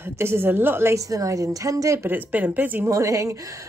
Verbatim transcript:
This is a lot later than I'd intended, but it's been a busy morning.